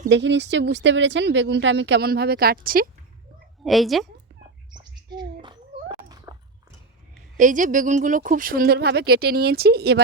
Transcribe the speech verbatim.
দেখে নিশ্চয়ই বুঝতে পেরেছেন বেগুনটা আমি কেমনভাবে কাটছি। এই যে এই যে বেগুনগুলো খুব সুন্দরভাবে কেটে নিয়েছি। এবার